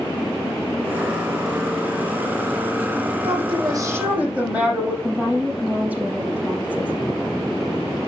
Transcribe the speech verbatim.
How does it matter what the volume of noise or what the process is?